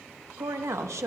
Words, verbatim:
Cornell